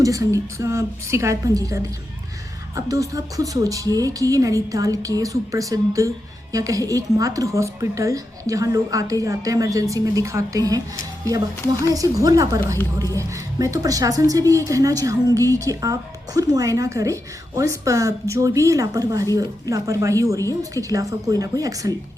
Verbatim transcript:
मुझे संगीत शिकायत पंजी कर दी। अब दोस्तों आप खुद सोचिए कि ये नैनीताल के सुप्रसिद्ध या कहे एकमात्र हॉस्पिटल जहाँ लोग आते जाते हैं इमरजेंसी में दिखाते हैं, या वहाँ ऐसी घोर लापरवाही हो रही है। मैं तो प्रशासन से भी ये कहना चाहूँगी कि आप खुद मुआयना करें और इस जो भी लापरवाही लापरवाही हो रही है उसके खिलाफ कोई ना कोई एक्शन